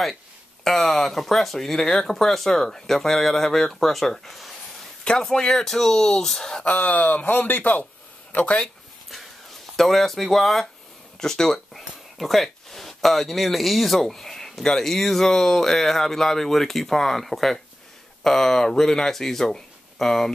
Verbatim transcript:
Alright, uh, compressor. You need an air compressor. Definitely gotta have an air compressor. California Air Tools, um, Home Depot. Okay? Don't ask me why. Just do it. Okay. Uh, you need an easel. You got an easel at Hobby Lobby with a coupon. Okay. Uh, really nice easel. Um,